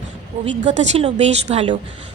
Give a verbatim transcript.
অভিজ্ঞতা ছিল বেশ ভালো।